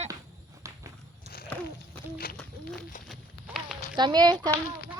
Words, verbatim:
Come here, come.